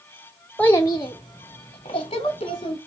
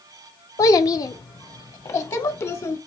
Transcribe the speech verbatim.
Hola, miren, estamos presentando